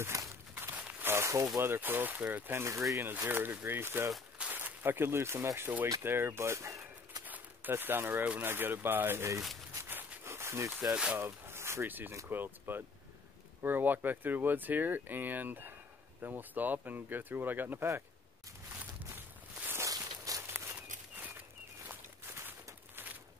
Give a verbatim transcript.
uh, cold weather for us. They're a ten degree and a zero degree, so I could lose some extra weight there, but that's down the road when I go to buy a new set of three season quilts. But we're gonna walk back through the woods here, and then we'll stop and go through what I got in the pack.